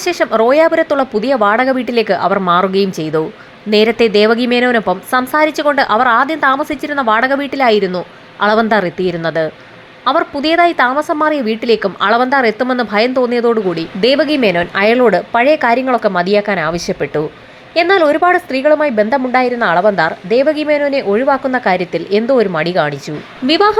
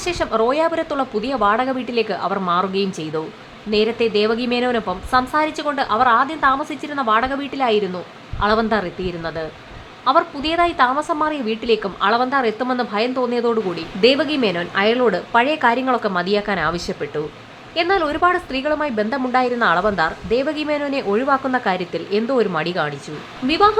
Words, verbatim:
ശേഷം റോയാപുരത്തുള്ള പുതിയ വാടക വീട്ടിലേക്ക് അവർ മാറുകയും ചെയ്തു. നേരത്തെ ദേവകി മേനോനൊപ്പം സംസാരിച്ചുകൊണ്ട് അവർ ആദ്യം താമസിച്ചിരുന്ന വാടക വീട്ടിലായിരുന്നു അളവന്താർ എത്തിയിരുന്നത്. അവർ പുതിയതായി താമസം മാറിയ വീട്ടിലേക്കും അളവന്താർ എത്തുമെന്ന് ഭയം തോന്നിയതോടുകൂടി ദേവകി മേനോൻ അയാളോട് പഴയ കാര്യങ്ങളൊക്കെ മതിയാക്കാൻ ആവശ്യപ്പെട്ടു. എന്നാൽ ഒരുപാട് സ്ത്രീകളുമായി ബന്ധമുണ്ടായിരുന്ന അളവന്താർ ദേവകി മേനോനെ ഒഴിവാക്കുന്ന കാര്യത്തിൽ എന്തോ ഒരു മടി കാണിച്ചു. വിവാഹം